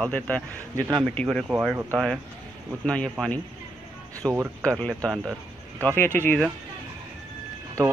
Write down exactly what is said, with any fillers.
डाल देता है। जितना मिट्टी को रिक्वायर्ड होता है उतना ये पानी स्टोर कर लेता है अंदर। काफ़ी अच्छी चीज़ है।